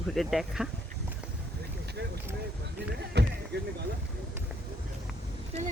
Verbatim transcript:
ঘুরে দেখা।